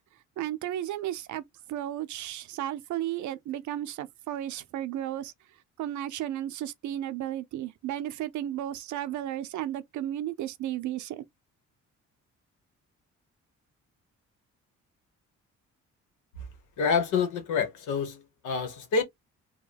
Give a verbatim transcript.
When tourism is approached thoughtfully, it becomes a force for growth, connection, and sustainability, benefiting both travelers and the communities they visit. You're absolutely correct. So, uh, sustain